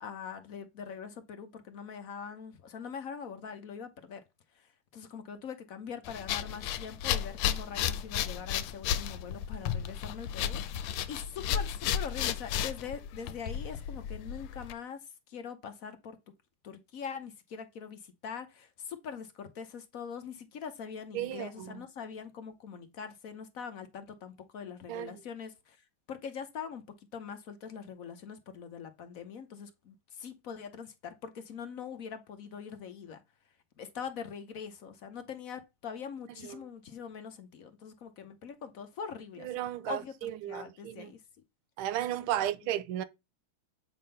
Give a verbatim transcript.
a re- de regreso a Perú porque no me dejaban, o sea, no me dejaron abordar y lo iba a perder. Entonces como que lo tuve que cambiar para ganar más tiempo y ver cómo rayos iba a llegar a ese último vuelo para regresarme al Perú. Y súper, súper horrible. O sea, desde, desde ahí es como que nunca más quiero pasar por tu, Turquía, ni siquiera quiero visitar. Súper descorteses todos, ni siquiera sabían inglés, o sea, no Feo. sabían cómo comunicarse, no estaban al tanto tampoco de las Claro. regulaciones. Porque ya estaban un poquito más sueltas las regulaciones por lo de la pandemia, entonces sí podía transitar, porque si no, no hubiera podido ir de ida, estaba de regreso, o sea, no tenía todavía muchísimo, Bueno, muchísimo menos sentido. Entonces como que me peleé con todos, fue horrible, qué así. bronca, Odio sí, me Turquía desde imagino. ahí, sí. Además, en un país que no